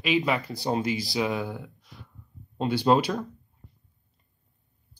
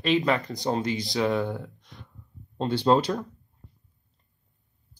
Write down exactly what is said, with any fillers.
eight magnets on these uh, on this motor.